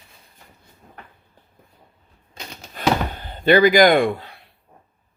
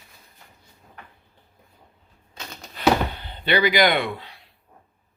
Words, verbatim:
There we go.